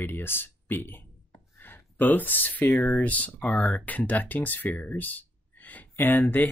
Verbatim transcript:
radius b. Both spheres are conducting spheres, and they